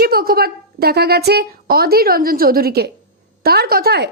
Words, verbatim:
পক্ষপাত দেখা গেছে অধীর রঞ্জন চৌধুরীকে। তার কথায়